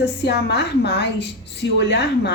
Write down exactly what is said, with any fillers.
se amar mais, se olhar mais.